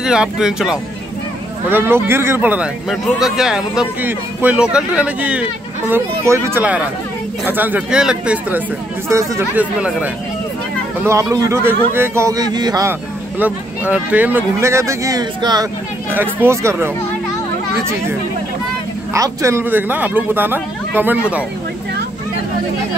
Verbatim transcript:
आप ट्रेन चलाओ, मतलब लोग गिर गिर पड़ रहे हैं। मेट्रो का क्या है, मतलब कि कोई लोकल ट्रेन है कि मतलब कोई भी चला रहा है, अचानक झटके लगते हैं इस तरह से, जिस तरह से झटके इसमें लग रहे हैं। मतलब आप लोग वीडियो देखोगे कहोगे कि हाँ मतलब ट्रेन में घूमने गए थे कि इसका एक्सपोज कर रहे हो, ये चीज़ है। आप चैनल पे देखना, आप लोग बताना, कमेंट बताओ।